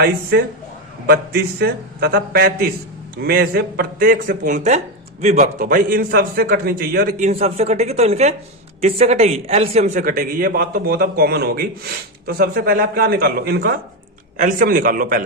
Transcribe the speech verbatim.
बाईस से, बत्तीस से तथा पैंतीस में से प्रत्येक से पूर्णतः विभक्त हो। भाई इन सब से कटनी चाहिए और इन सब से कटेगी तो इनके किससे कटेगी? एलसीएम से कटेगी। ये बात तो बहुत अब कॉमन होगी। तो सबसे पहले आप क्या निकाल लो? इनका एलसीएम निकाल लो पहले।